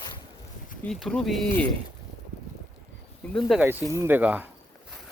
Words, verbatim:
이 두릅이 있는 데가 있어, 있는 데가.